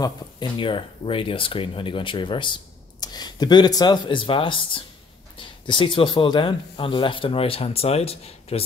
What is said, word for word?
up in your radio screen when you go into reverse. The boot itself is vast. The seats will fold down on the left and right hand side. There's